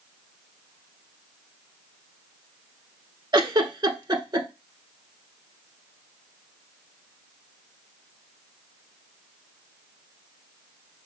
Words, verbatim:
(no speech)